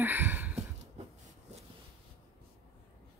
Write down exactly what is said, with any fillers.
(no speech)